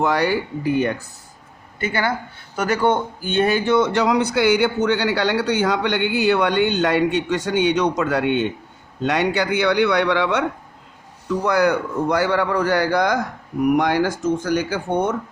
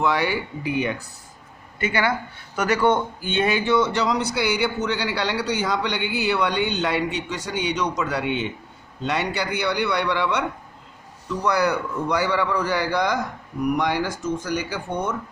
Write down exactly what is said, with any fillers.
Y D x, ठीक है ना। तो देखो ये जो जब हम इसका एरिया पूरे का निकालेंगे तो यहाँ पे लगेगी ये वाली लाइन की इक्वेशन, ये जो ऊपर जा रही है लाइन क्या थी ये वाली, y बराबर टू वाई वाई बराबर हो जाएगा माइनस टू से लेकर फोर